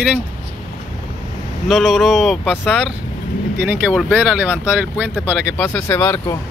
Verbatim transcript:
Miren, no logró pasar y tienen que volver a levantar el puente para que pase ese barco.